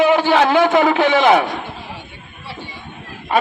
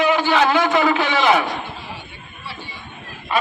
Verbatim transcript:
अन्याय चालू केलेला